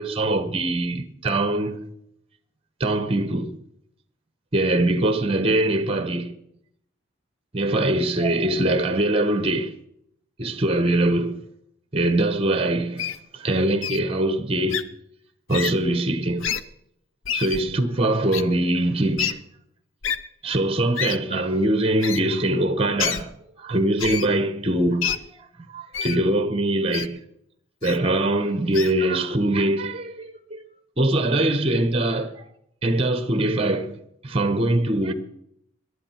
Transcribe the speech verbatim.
some of the town town people. Yeah, because na there NEPA dey. NEPA is uh, is like available there. It's too available. Yeah, that's why I I rent a house there also visiting. So it's too far from the gate. So sometimes I'm using this thing Okada. I'm using bike to to drop me like like around the school gate. Also, I don't used to enter enter school if I if I'm going to